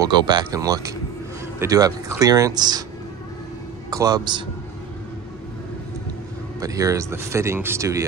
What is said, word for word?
We'll go back and look. They do have clearance clubs, but here is the fitting studio.